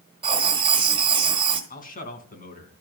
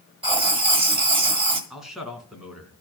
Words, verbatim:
I'll shut off the motor.